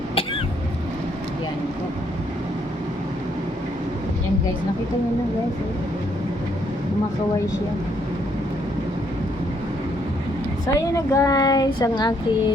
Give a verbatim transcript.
Yan po. Yan guys, nakita nyo na guys. Eh. Kumakaway siya. So, ayan na guys, ang aking